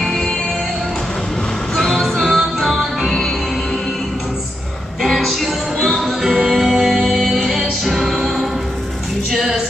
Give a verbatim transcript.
That you won't let show. You just